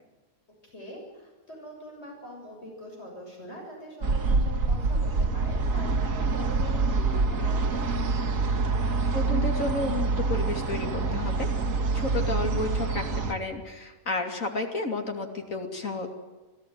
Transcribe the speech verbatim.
ওকে, তো নতুন বা কম অভিজ্ঞ সদস্যরা যাতে সহজ ভাষায় কথা বলতে পারে নতুনদের জন্য উন্মুক্ত পরিবেশ তৈরি করতে হবে। ছোট দল বৈঠক রাখতে পারেন আর সবাইকে মতামত দিতে উৎসাহ